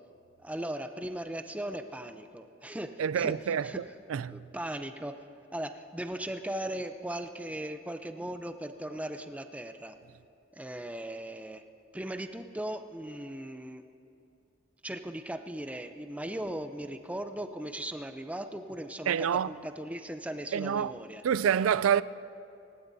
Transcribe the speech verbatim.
Allora, prima reazione, panico. E beh, certo. Panico. Allora, devo cercare qualche, qualche modo per tornare sulla Terra. Eh, prima di tutto, mh, cerco di capire, ma io mi ricordo come ci sono arrivato oppure sono Eh no, catapultato lì senza eh nessuna no, memoria? tu sei andato a